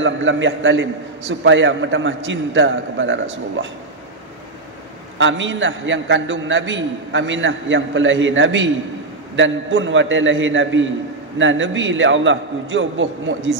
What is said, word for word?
lam yahtalim, supaya menambah cinta kepada Rasulullah. Aminah yang kandung Nabi, Aminah yang pelahir Nabi, dan pun watelahi Nabi. Na Nabi li Allah tujuh buh mukjizat